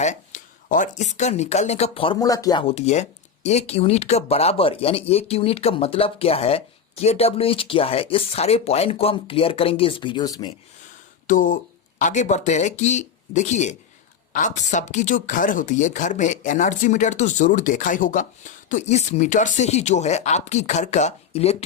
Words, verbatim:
है और इसका निकालने का फॉर्मूला क्या होती है, एक यूनिट का बराबर यानी एक यूनिट का मतलब क्या है, के डब्ल्यू एच क्या है, इस सारे पॉइंट को हम क्लियर करेंगे इस वीडियोस में। तो आगे बढ़ते हैं कि देखिए आप सबकी जो घर होती है, घर में एनर्जी मीटर तो जरूर देखा ही होगा। तो इस मीटर से ही जो है आपकी घर का इलेक्ट्रिक